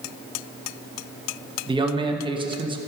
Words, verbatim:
The young man takes his